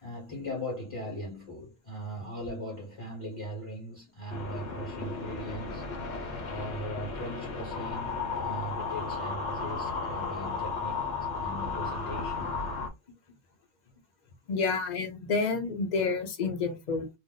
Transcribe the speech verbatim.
Uh, think about Italian food, uh, all about uh, family gatherings and uh, fresh ingredients, or uh, French cuisine uh, with its emphasis on uh, techniques and presentation. Yeah, and then there's Indian food.